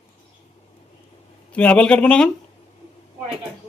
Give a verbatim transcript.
তুমি আপেল কাটবো না এখন? পরে কাটবো।